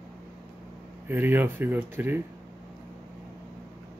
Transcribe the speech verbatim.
area figure three.